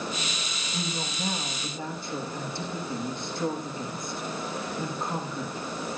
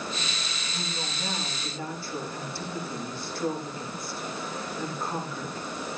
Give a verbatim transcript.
And you're now the natural antipodean strong against and conquer.